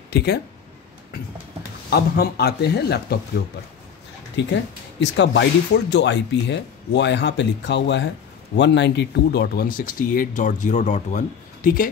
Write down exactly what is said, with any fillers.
ठीक है, अब हम आते हैं लैपटॉप के ऊपर। ठीक है, इसका बाय डिफ़ॉल्ट जो आईपी है वो यहाँ पे लिखा हुआ है one ninety two dot one sixty eight dot zero dot one. ठीक है,